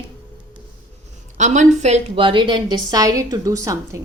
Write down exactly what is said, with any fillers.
Aman felt worried and decided to do something.